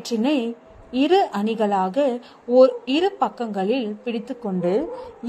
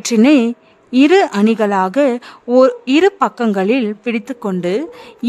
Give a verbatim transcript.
இரு அணிகளாக ஓர் இரு பக்கங்களில் பிடித்து கொண்டு